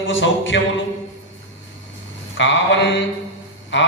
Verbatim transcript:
సౌఖ్యములు కావన్